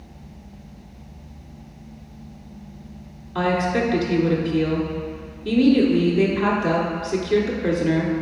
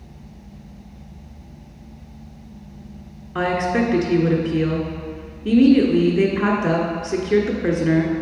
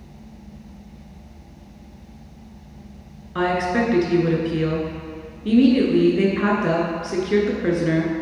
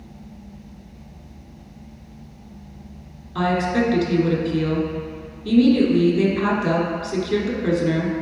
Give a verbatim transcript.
I expected he would appeal. Immediately, they packed up, secured the prisoner,